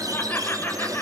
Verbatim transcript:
(no speech)